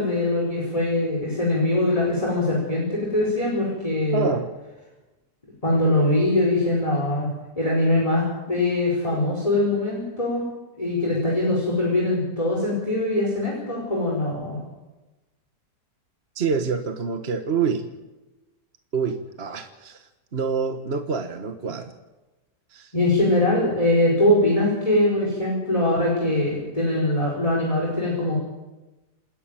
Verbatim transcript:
de lo que fue ese enemigo de la, esa como serpiente que te decía, porque Ah, cuando lo vi yo dije, no, el anime más eh, famoso del momento y que le está yendo súper bien en todo sentido y es en esto, como no. sí, es cierto, como que, uy, uy, ah, no, no cuadra, no cuadra. Y en general, eh, ¿tú opinas que, por ejemplo, ahora que tienen la- los animadores tienen como